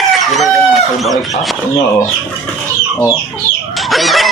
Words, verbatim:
Ito yung masalbalik. Ah, ito nyo, oh. Oh.